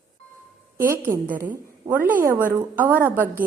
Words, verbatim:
ಏಕೆಂದರೆ ಒಳ್ಳೆಯವರು ಅವರ ಬಗ್ಗೆ